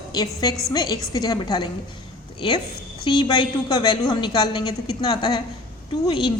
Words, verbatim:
F x में x की जगह बिठा लेंगे। तो एफ थ्री बाई टू का वैल्यू हम निकाल लेंगे तो कितना आता है, टू इन